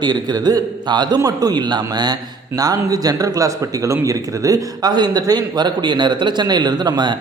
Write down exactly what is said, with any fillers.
இருக்கிறது. அது மட்டும் இல்லாமல் நான்கு ஜென்ரல் கிளாஸ் பெட்டிகளும் இருக்கிறது. ஆக இந்த ட்ரெயின் வரக்கூடிய நேரத்தில் சென்னையிலிருந்து நம்ம